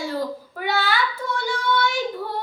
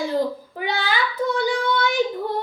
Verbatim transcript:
রাত হলো